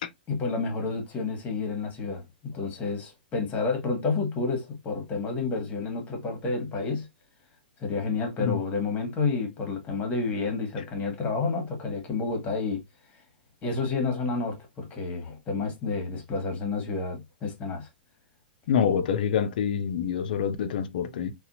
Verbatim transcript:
Y pues la mejor opción es seguir en la ciudad. Entonces, pensar de pronto a futuros por temas de inversión en otra parte del país sería genial, Mm. pero de momento y por los temas de vivienda y cercanía al trabajo, no, tocaría aquí en Bogotá y, y eso sí en la zona norte, porque temas de desplazarse en la ciudad es tenaz. No, Bogotá es gigante y, y dos horas de transporte.